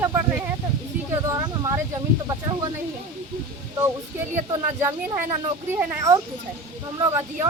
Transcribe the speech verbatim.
पड़ रहे हैं, तो इसी के दौरान हमारे जमीन तो बचा हुआ नहीं है, तो उसके लिए तो ना जमीन है, ना नौकरी है, ना और कुछ है, तो हम लोग